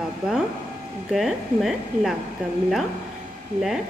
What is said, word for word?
ब ग म ला गमला ल